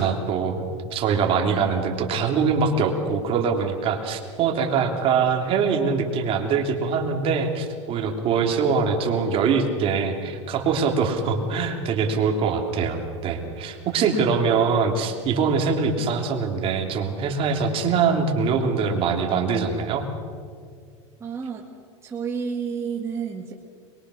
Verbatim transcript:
또 저희가 많이 가는데 또 단국에밖에 없고 그러다 보니까 어 내가 약간 해외에 있는 느낌이 안 들기도 하는데 오히려 구월, 시월에 좀 여유 있게 가보셔도 되게 좋을 것 같아요. 네. 혹시 그러면 이번에 새로 입사하셨는데 좀 회사에서 친한 동료분들을 많이 만드셨나요? 아, 저희는 이제